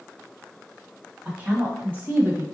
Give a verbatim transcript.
I cannot conceive of you